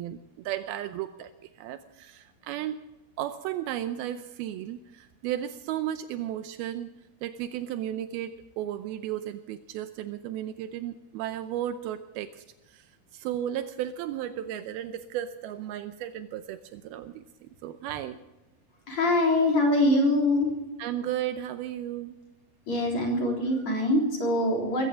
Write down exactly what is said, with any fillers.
the entire group that we have. And oftentimes I feel there is so much emotion that we can communicate over videos and pictures than we communicate in via words or text. So let's welcome her together and discuss the mindset and perceptions around these things. So hi. Hi, how are you? I'm good, how are you? Yes, I'm totally fine. So, what